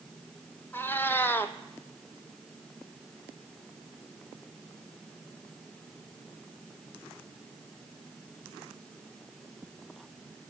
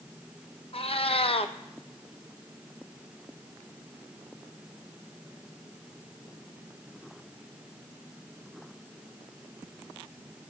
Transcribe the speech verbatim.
(no speech)